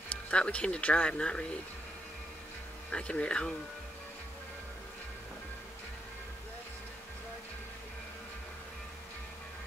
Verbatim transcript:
Thought we came to drive, not read. I can read at home.